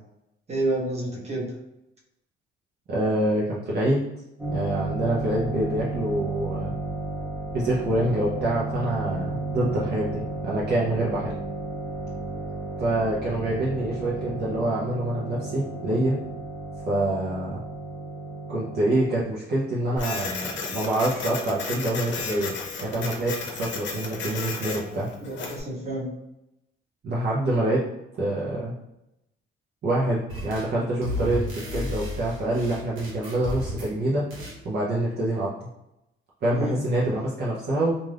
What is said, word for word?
ايه بقى بمناسبة الكبدة؟ آه كان في العيد. آه عندنا في العيد بي- بياكلوا آه، فسيخ ورنجة وبتاع، فأنا ضد الحاجات دي، أنا كائن غير بحري. فكانوا جايبين لي إيه شوية كبدة اللي هو أعملهم أنا بنفسي ليا. فكنت إيه كانت مشكلتي إن أنا ما بعرفش أقطع الكبدة وهي لسه جاية، يعني لما تلاقي تخلص منك يمين وشمال وبتاع. ده حصل فعلا. لحد ما لقيت آه، واحد يعني دخلت اشوف طريقة الكبدة وبتاع، فقال لي احنا بنجمدها نص تجميدة وبعدين نبتدي نقطع، فاهم، بحيث ان هي تبقى ماسكة نفسها